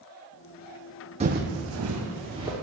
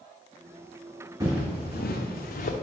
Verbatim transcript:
(no speech)